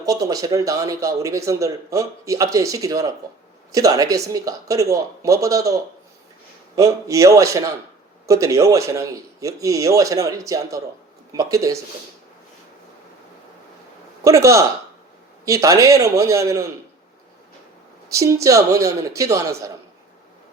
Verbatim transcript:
고통과 시련을 당하니까 우리 백성들 어? 이 압제에 시키지 말았고 기도 안 했겠습니까? 그리고 무엇보다도 어? 이 여호와 신앙, 그때는 여호와 신앙이 이 여호와 신앙을 잃지 않도록 막 기도했을 겁니다. 그러니까 이 다니엘은 뭐냐면은 진짜 뭐냐면은 기도하는 사람.